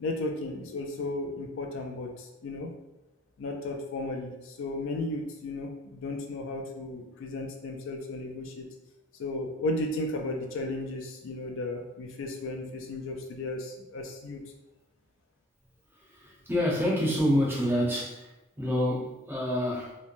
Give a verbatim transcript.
Networking is also important, but you know, not taught formally. So many youths, you know, don't know how to present themselves or negotiate. So what do you think about the challenges, you know, that we face when facing jobs today as as youth? Yeah, thank you so much for that. You know, uh,